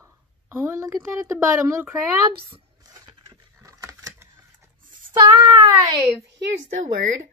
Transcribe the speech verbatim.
Oh, and look at that at the bottom, little crabs. Five. Here's the word